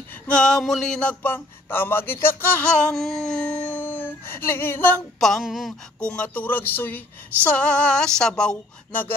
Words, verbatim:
nga muli nagpang tamagi kakahang linang pang kung aturag soy sa sabaw naga